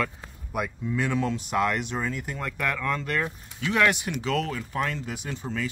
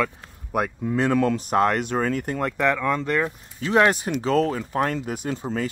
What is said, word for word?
like minimum size or anything like that on there. You guys can go and find this information